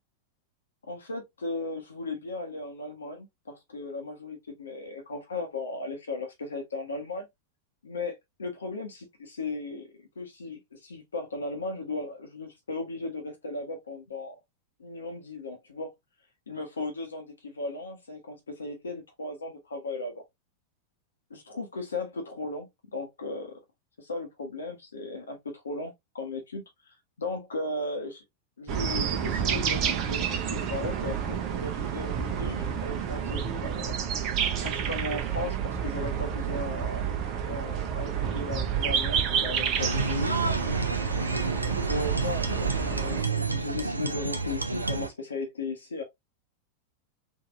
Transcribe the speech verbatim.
En fait, euh, je voulais bien aller en Allemagne parce que la majorité de mes confrères vont aller faire leur spécialité en Allemagne. Mais le problème, c'est que c'est que si, si je pars en Allemagne, je dois, je serai obligé de rester là-bas pendant minimum dix ans, tu vois. Il me faut deux ans d'équivalent, cinq ans de spécialité et trois ans de travail là-bas. Je trouve que c'est un peu trop long. Donc, euh, c'est ça le problème, c'est un peu trop long comme étude. Donc, euh, je, je, je suis au Maroc, parce que j'étais obligé de reprendre euh, principalement en France parce que j'avais pas besoin euh, à étudier dans dans les États-Unis. Pour autant, euh, j'ai décidé de rester ici, faire ma spécialité ici.